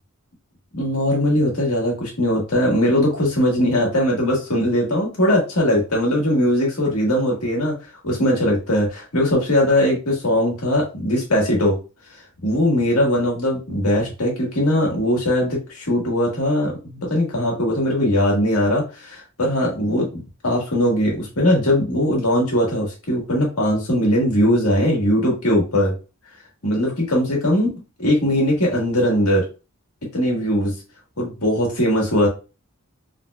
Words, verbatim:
Normally होता है, ज्यादा कुछ नहीं होता है, मेरे को तो खुद समझ नहीं आता है, मैं तो बस सुन लेता हूँ, थोड़ा अच्छा लगता है, मतलब जो म्यूजिक और रिदम होती है ना, उसमें अच्छा लगता है। मेरे को सबसे ज्यादा एक सॉन्ग था डिस्पेसिटो, वो मेरा वन ऑफ द बेस्ट है, क्योंकि ना वो शायद शूट हुआ था, पता नहीं कहाँ पे हुआ था, मेरे को याद नहीं आ रहा, पर हाँ वो आप सुनोगे उसमें ना, जब वो लॉन्च हुआ था उसके ऊपर ना पाँच सौ मिलियन व्यूज आए यूट्यूब के ऊपर, मतलब कि कम से कम एक महीने के अंदर अंदर इतने व्यूज, और बहुत फेमस हुआ।